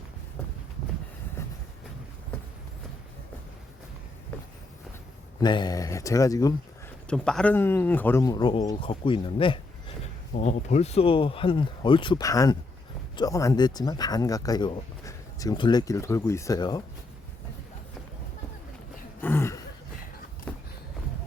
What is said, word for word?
네, 제가 지금 좀 빠른 걸음으로 걷고 있는데 어, 벌써 한 얼추 반, 조금 안 됐지만 반 가까이 지금 둘레길을 돌고 있어요.